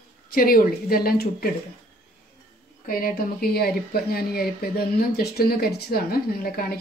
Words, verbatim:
ചെറിയ ഉള്ളി ഇതെല്ലാം ചുട്ടെടുക്കാം. അതിനായിട്ട് നമുക്ക് ഈ അരിപ്പ് ഞാൻ ഈ അരിപ്പ് ഇതൊന്നും ജസ്റ്റ് ഒന്ന് കരിച്ചതാണ് നിങ്ങളെ കാണിക്കാൻ